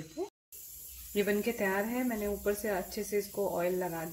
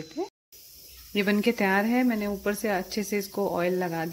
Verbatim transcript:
ये बनके तैयार है। मैंने ऊपर से अच्छे से इसको ऑयल लगा दिया।